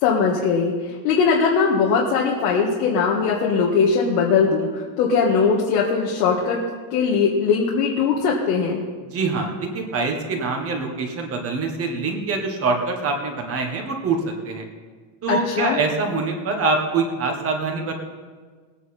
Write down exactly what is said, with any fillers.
समझ गई। लेकिन अगर ना बहुत सारी फाइल्स के नाम या फिर लोकेशन बदल दूँ, तो क्या नोट्स या फिर शॉर्टकट के लिए लिंक भी टूट सकते हैं? जी हाँ, देखिए फाइल्स के नाम या लोकेशन बदलने से लिंक या जो शॉर्टकट्स आपने बनाए हैं वो टूट सकते हैं। तो क्या अच्छा। ऐसा होने पर आप कोई खास सावधानी बरतें?